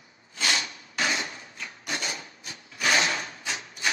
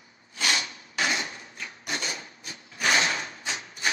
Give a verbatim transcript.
(no speech)